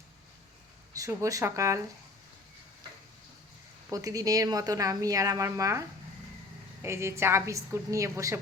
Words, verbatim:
শুভ সকাল। প্রতিদিনের মতন আমি আর আমার মা এই যে চা বিস্কুট নিয়ে বসে